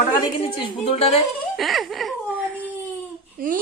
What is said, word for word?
টাকা দিয়ে কিনেছিস পুতুলটা রে?